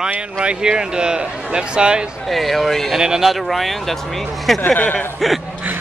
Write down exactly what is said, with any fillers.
Ryan right here on the left side. Hey, how are you? And then another Ryan, that's me.